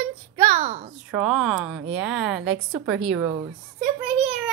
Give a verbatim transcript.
Strong. Strong, yeah, like superheroes. Superheroes.